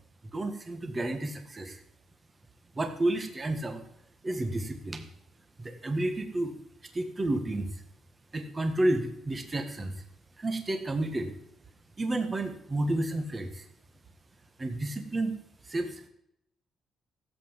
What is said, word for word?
don't seem to guarantee success. What truly stands out is discipline, the ability to stick to routines, like control distractions, and stay committed even when motivation fades. And discipline shapes